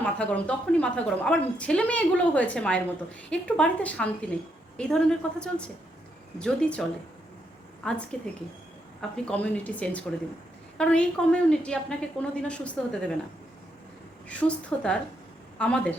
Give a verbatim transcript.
মাথা গরম, তখনই মাথা গরম, আমার ছেলে মেয়েগুলোও হয়েছে মায়ের মতো, একটু বাড়িতে শান্তি নেই, এই ধরনের কথা চলছে। যদি চলে আজকে থেকে আপনি কমিউনিটি চেঞ্জ করে দিন, কারণ এই কমিউনিটি আপনাকে কোনো দিনও সুস্থ হতে দেবে না। সুস্থতার আমাদের